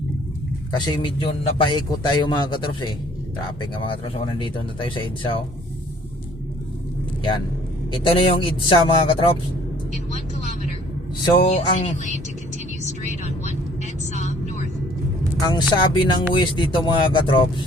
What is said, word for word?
Kasi medyo napaikot tayo mga katros eh. Traffic nga mga katros. So, nandito na tayo sa EDSA oh. Yan. Ito na yung EDSA mga katrops. In one kilometer, so ang to continue straight on one EDSA north. Ang sabi ng Waze dito mga katrops,